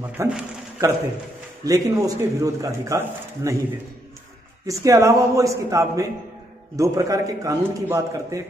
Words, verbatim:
समर्थन करते हैं, लेकिन वो उसके विरोध का अधिकार नहीं देते। इसके अलावा वो इस किताब में दो प्रकार के कानून की बात करते हैं।